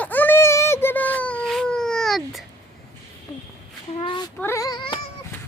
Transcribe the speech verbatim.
অনেক রাত তারপরে